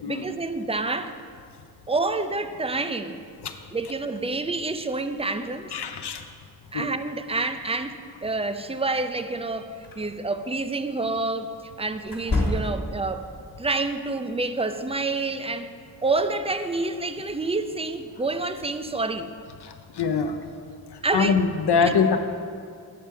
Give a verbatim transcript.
because in that all the time, like you know, Devi is showing tantrums, and and and uh, Shiva is like you know he's uh, pleasing her, and he's you know uh, trying to make her smile, and all the time he is like you know he is saying going on saying sorry. Yeah, I'm like, and that is